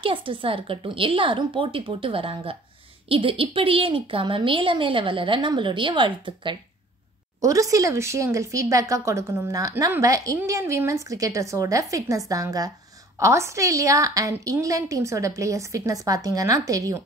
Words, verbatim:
கேஸ்டர்ஸா இருக்கட்டும் எல்லாரும் போட்டி போட்டு வராங்க. இது இப்படியே நிக்காம மேல மேல வளர நம்மளுடைய வாழ்த்துக்கள். ஒரு சில விஷயங்கள் ஃபீட்பேக்கா கொடுக்கணும்னா நம்ம இந்தியன் விமென்ஸ் கிரிக்கெட்டர்ஸோட ஃபிட்னஸ் தாங்க. Australia and England டீம்ஸோட players fitness பார்த்தீங்கன்னா தெரியும்.